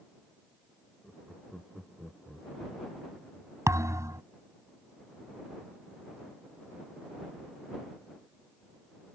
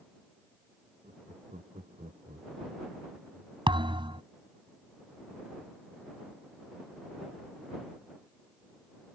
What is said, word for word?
(no speech)